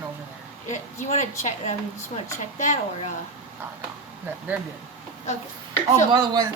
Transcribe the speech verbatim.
over there. Yeah, do you want to check? Um, just want to check that, or uh? Oh no, no they're good. Okay. Oh, so, by the way, the